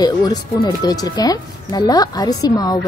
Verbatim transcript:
ஒரு ஸ்பூன் எடுத்து வச்சிருக்கேன். நல்லா அரிசி மாவு